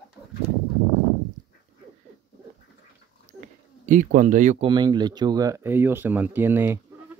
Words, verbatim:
Y cuando ellos comen lechuga, ellos se mantienen